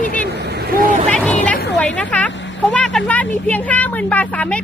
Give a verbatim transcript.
ที่ดินถูกและดีและสวยนะคะเพราะว่ากันว่ามีเพียง ห้าหมื่น บาทสามเมตร